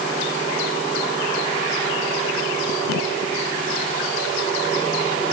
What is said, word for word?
(no speech)